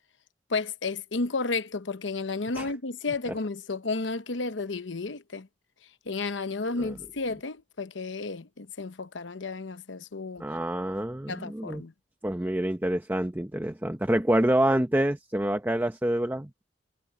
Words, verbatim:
Pues es incorrecto porque en el año noventa y siete comenzó con un alquiler de D V D, ¿viste? En el año dos mil siete fue que se enfocaron ya en hacer su Ah, plataforma. pues mira, interesante, interesante. Recuerdo antes, se me va a caer la cédula,